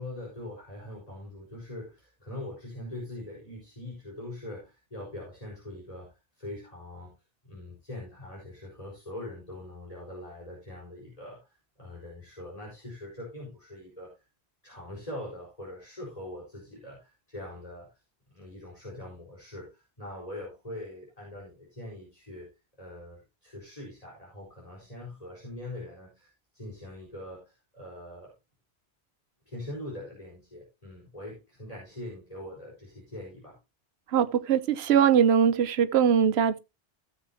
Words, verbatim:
说的对我还很有帮助，就是可能我之前对自己的预期一直都是要表现出一个非常嗯健谈，而且是和所有人都能聊得来的这样的一个呃人设。那其实这并不是一个长效的或者适合我自己的这样的嗯一种社交模式。那我也会按照你的建议去呃去试一下，然后可能先和身边的人进行一个呃。偏深度的链接，嗯，我也很感谢你给我的这些建议吧。好，不客气，希望你能就是更加